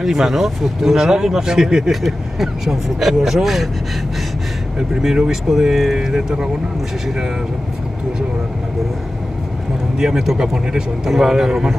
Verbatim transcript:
Lágrima, ¿no? Fructuoso, una lágrima. Sí. San Fructuoso, el primer obispo de, de Tarragona, no sé si era San Fructuoso, ahora no me acuerdo. Bueno, un día me toca poner eso en Tarragona, vale, romano.